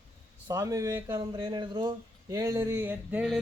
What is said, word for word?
ಸ್ವಾಮಿ ವಿವೇಕಾನಂದರು ಏನು ಹೇಳಿದ್ರು? ಹೇಳಿರಿ, ಎದ್ದೇಳಿರಿ.